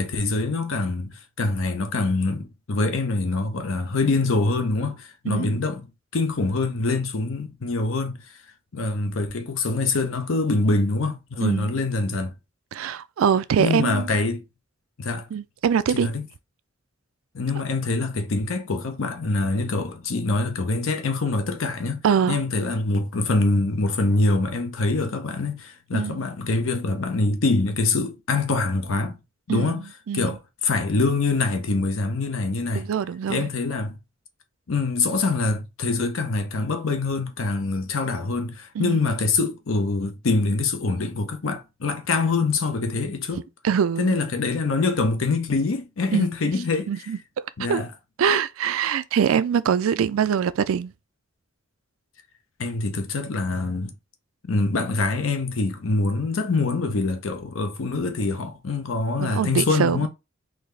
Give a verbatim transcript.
thế giới nó càng càng ngày nó càng, với em này nó gọi là hơi điên rồ hơn đúng không? Nó Ừ. biến động kinh khủng hơn, lên xuống nhiều hơn. Ờ, với cái cuộc sống ngày xưa nó cứ bình bình đúng không? Ừ. Rồi nó lên dần dần. Ờ thế Nhưng mà em cái, dạ, ừ, em nói tiếp chị đi. nói đi. Nhưng mà em thấy là cái tính cách của các bạn là như kiểu chị nói là kiểu Gen Z, em không nói tất cả nhé. Ờ. Nhưng em thấy là một phần một phần nhiều mà em thấy ở các bạn ấy Ừ. là các bạn, cái việc là bạn ấy tìm những cái sự an toàn quá Ừ. đúng không? Ừ. Kiểu phải lương như này thì mới dám như này như Đúng này. rồi, đúng Thì rồi. em thấy là ừ, rõ ràng là thế giới càng ngày càng bấp bênh hơn, càng chao đảo hơn, Ừ. nhưng mà cái sự ừ, tìm đến cái sự ổn định của các bạn lại cao hơn so với cái thế hệ trước. Thế Ừ. nên là cái đấy là nó như kiểu một cái nghịch lý ấy. Em, Ừ. em thấy như thế. Dạ. Thế em có dự định bao giờ lập gia đình? Em thì thực chất là ừ, bạn gái em thì muốn, rất muốn, bởi vì là kiểu ờ, phụ nữ thì họ cũng có Muốn là ổn thanh định xuân đúng sớm. không?